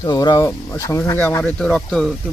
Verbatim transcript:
তো ওরা সঙ্গে সঙ্গে আমার এই তো রক্ত